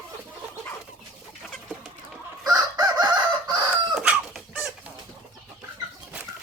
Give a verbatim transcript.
(no speech)